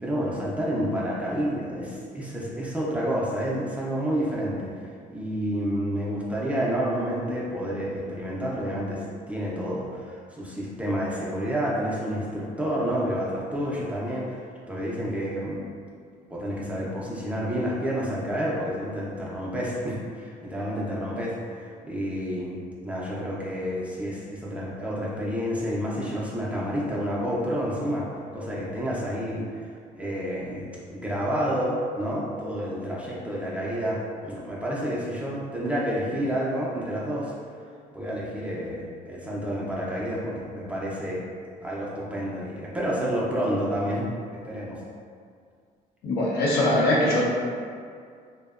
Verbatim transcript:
Pero bueno, saltar en paracaídas es, es, es- es otra cosa, es, es algo muy diferente. Y me gustaría enormemente poder experimentarlo. Obviamente es- tiene todo su sistema de seguridad, tenés un instructor, ¿no? Que va atrás tuyo también, porque dicen que mm, vos tenés que saber posicionar bien las piernas al caer, porque si no te, te rompes, literalmente te rompes. Y nada, yo creo que sí es, es otra, otra experiencia, y más si llevas una camarita, una GoPro encima, cosa que tengas ahí eh, grabado, ¿no? Todo el trayecto de la caída. Me parece que si yo tendría que elegir algo entre las dos, voy a elegir eh, el salto en paracaídas porque me parece algo estupendo y espero hacerlo pronto también. Esperemos. Bueno, eso la verdad que yo